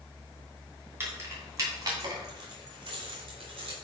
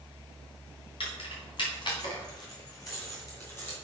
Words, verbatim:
(no speech)